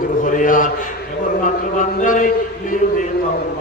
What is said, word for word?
কেবলমাত্র বান্দারে